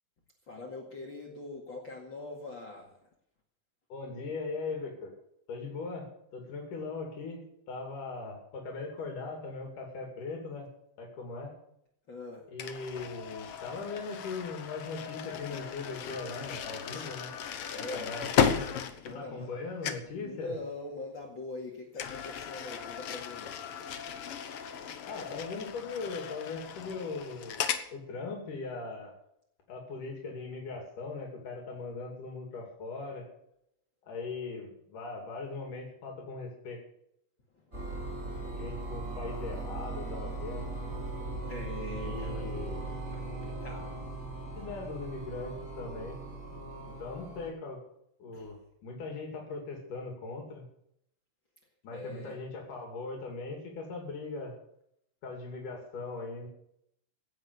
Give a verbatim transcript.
Fala, meu querido, qual que é a nova? Bom dia, e aí, Victor? Tô de boa, tô tranquilão aqui. Tava, pô, acabei de acordar, tomei um café preto, né? Sabe como é? Ah, E tava vendo aqui umas notícias aqui no YouTube, aqui online, ao vivo, né? Aí, você tá ah, acompanhando notícia? não, manda boa aí, o que que tá acontecendo aí? Conta pra mim. Ah, tava vendo sobre, o- tava vendo sobre o, o Trump e a, aquela política de imigração, né? Que o cara tá mandando todo mundo pra fora. Aí, va- vários momentos falta com respeito, tipo, um país errado, eu tava vendo. É, cara, E tá complicado. né, dos imigrantes também. Então não sei qual o muita gente tá protestando contra, mas tem muita É, gente a favor também, e fica essa briga por causa de imigração aí, né?